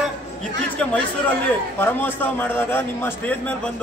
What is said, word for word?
ಇತ್ತೀಚೆಗೆ ಮೈಸೂರಲ್ಲಿ ಪರಮೋತ್ಸವ ಮಾಡಿದಾಗ ನಿಮ್ಮ ಸ್ಟೇಜ್ ಮೇಲೆ ಬಂದು